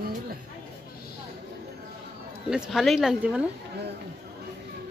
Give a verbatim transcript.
বেশ ভালোই লাগছে বলো।